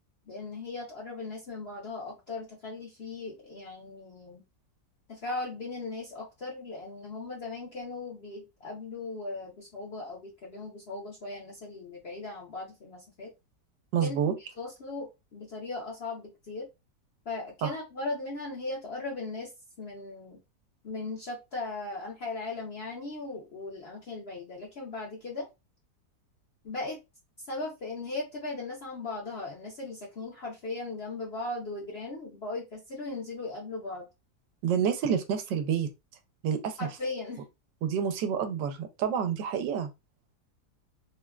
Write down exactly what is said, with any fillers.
بان هي تقرب الناس من بعضها اكتر، تخلي فيه يعني تفاعل بين الناس اكتر، لان هما زمان كانوا بيتقابلوا بصعوبة او بيتكلموا بصعوبة شوية، الناس اللي بعيدة عن بعض في المسافات كانوا مظبوط. بيتواصلوا بطريقة اصعب بكتير. فكان صح. الغرض منها ان هي تقرب الناس من من شتى انحاء العالم يعني، و- والاماكن البعيدة. لكن بعد كده بقت سبب في ان هي بتبعد الناس عن بعضها. الناس اللي ساكنين حرفيا جنب بعض وجيران بقوا يكسلوا ينزلوا يقابلوا بعض للناس اللي في نفس البيت، للأسف. حرفيا. و- ودي مصيبة أكبر طبعا، دي حقيقة.